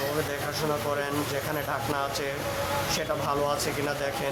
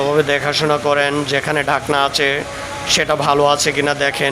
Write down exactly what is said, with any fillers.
ভালোভাবে দেখাশোনা করেন, যেখানে ঢাকনা আছে সেটা ভালো আছে কিনা দেখেন।